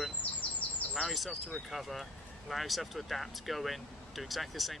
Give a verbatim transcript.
Allow yourself to recover, allow yourself to adapt, go in, do exactly the same